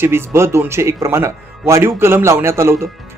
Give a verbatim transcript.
वीस ब दोनशे एक प्रमाणे वाढीव कलम लावण्यात आलं होतं.